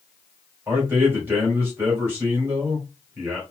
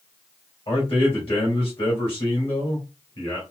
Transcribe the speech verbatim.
Aren't they the damnedest ever seen, though? Yeah.